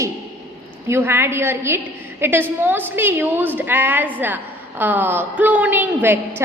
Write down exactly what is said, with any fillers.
You had here it. It is mostly used as a uh, cloning vector.